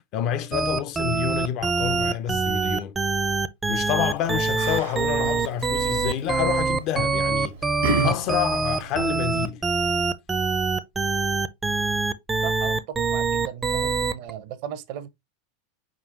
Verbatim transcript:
لو معيش تلاتة ونص مليون أجيب عقار معايا بس مليون. مش طبعًا بقى مش هاتسوّح أقول أنا هاحافظ على فلوسي إزاي، لأ هاروح أجيب دهب، يعني أسرع حل بديهي. صح، أنا متّفق معاك جدًا، أنت ممكن ده خمس آلاف